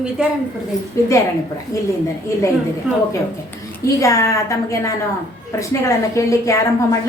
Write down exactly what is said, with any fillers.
ವಿದ್ಯಾರಣ್ಯಪುರದಿಂದ ವಿದ್ಯಾರಣ್ಯಪುರ ಇಲ್ಲಿಂದ ಇಲ್ಲೇ ಇದ್ದೀರಿ. ಓಕೆ ಓಕೆ ಈಗ ತಮಗೆ ನಾನು ಪ್ರಶ್ನೆಗಳನ್ನು ಕೇಳಲಿಕ್ಕೆ ಆರಂಭ ಮಾಡಲ.